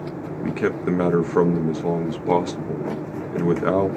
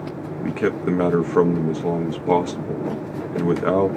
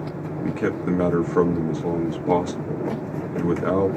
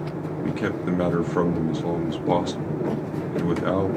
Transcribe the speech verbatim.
We kept the matter from them as long as possible, and without